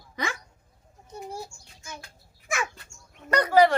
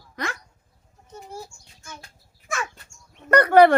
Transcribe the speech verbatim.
ฮะตึกเลย